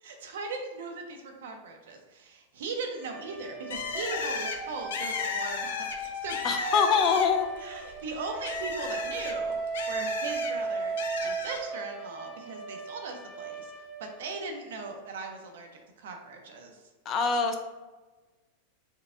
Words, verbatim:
So I didn't know that these were cockroaches. He didn't know either because he was always told those were watermelons. So oh. The only people that knew were his brother and sister-in-law because they sold us the place, but they didn't know that I was allergic to cockroaches. Oh.